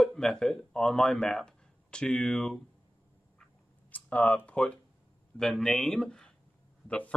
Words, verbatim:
method on my map to uh, put the name, the